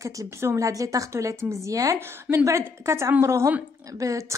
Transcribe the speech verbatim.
كتلبسوهم لهاد لي طارطولات مزيان، من بعد كتعمروهم